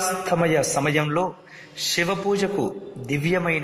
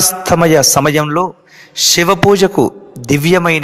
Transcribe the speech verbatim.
సూర్యాస్తమయ సమయంలో శివ పూజకు దివ్యమైన